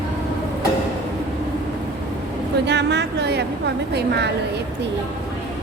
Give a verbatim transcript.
สวยงามมากเลยอ่ะพี่พลอยไม่เคยมาเลย เอฟ ซี